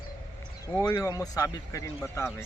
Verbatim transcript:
કોઈ અમુક સાબિત કરીને બતાવે